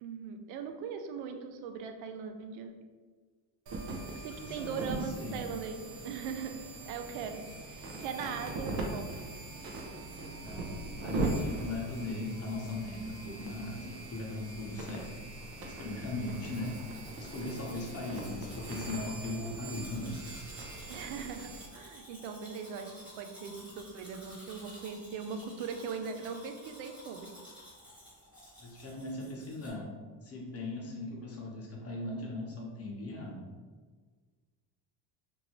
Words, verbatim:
Uhum. Eu não conheço muito sobre a Tailândia. Eu sei que tem doramas tailandês. Aí eu quero. Que é na Ásia, é muito bom. Aí eu vai poder dar uma salmenta tudo na Ásia e levar tudo certo. Primeiramente, né? Escolher só dois países, porque senão eu vou fazer isso. Então, beleza, eu acho que pode ser esse surpresa, onde eu vou conhecer uma cultura que eu ainda não pesquisei sobre. Eu já comecei a pesquisar. Se bem assim que o pessoal diz que a Tailândia não só tem viado.